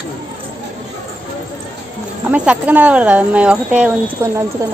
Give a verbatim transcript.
ఆమె చక్కగా నిలబడరాదు, ఒకటే ఉంచుకొని ఉంచుకొని